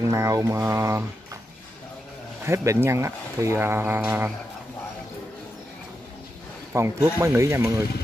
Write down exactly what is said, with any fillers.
nào mà hết bệnh nhân á thì à, phòng thuốc mới nghỉ nha mọi người.